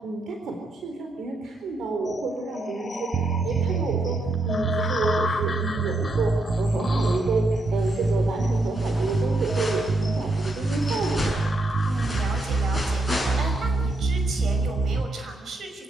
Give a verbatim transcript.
嗯，该怎么去让别人看到我，或者说让别人去，诶，看到我说，嗯，其实我也是，嗯，有一个，呃，很好的一个，呃，这个完成很好的一个工作，或者有很好的一个绩效的。嗯，了解了解。哎，那你之前有没有尝试去